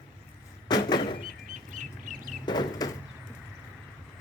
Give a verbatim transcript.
(no speech)